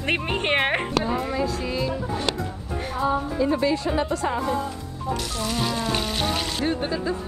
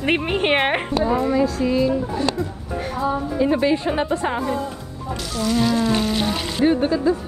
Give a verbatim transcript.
Leave me here. Wow, may sink. Innovation na to sa amin. Wow. Dude, look at the